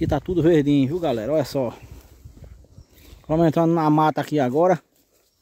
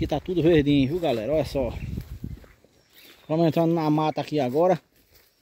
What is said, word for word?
Aqui tá tudo verdinho, viu galera? Olha só. Vamos entrar na mata aqui agora.